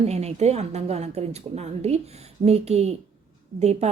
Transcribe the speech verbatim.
నేనైతే అందంగా అలంకరించుకున్నాను అండి. మీకు దీపా